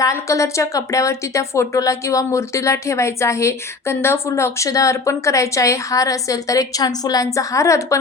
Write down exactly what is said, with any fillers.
लाल कलरच्या कपड्यावरती त्या फोटोला किंवा मूर्तीला ठेवायचं आहे. कंद, फुलं, अक्षदा अर्पण करायचे आहे. हार असेल तर एक छान फुलांचा हार अर्पण